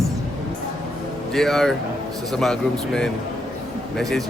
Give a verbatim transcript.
J R, sa mga groomsmen, message